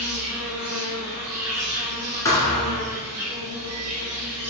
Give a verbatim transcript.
(no speech)